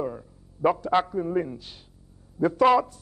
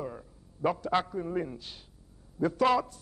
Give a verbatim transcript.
Doctor Acklin Lynch, the thoughts